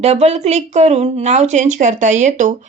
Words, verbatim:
Double click करून नाव change करता येतो.